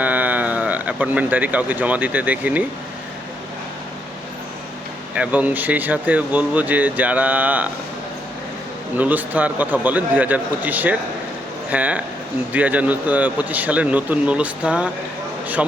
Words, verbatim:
অ্যাপয়েন্টমেন্টধারী কাউকে জমা দিতে দেখিনি। এবং সেই সাথে বলবো যে যারা নুলুস্থার কথা বলেন দুই হাজার পঁচিশের হ্যাঁ দুই হাজার পঁচিশ সালের নতুন নুলুস্থা